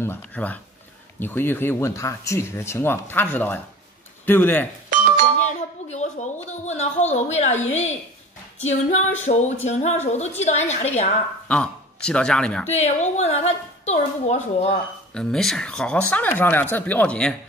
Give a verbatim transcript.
的是吧？你回去可以问他具体的情况，他知道呀，对不对？关键是他不给我说，我都问了好多回了，因为经常收，经常收都寄到俺家里边啊，寄到家里面。对，我问了他都是不跟我说。嗯，没事，好好商量商量，这不要紧。